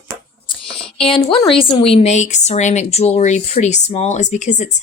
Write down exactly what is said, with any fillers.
And one reason we make ceramic jewelry pretty small is because it's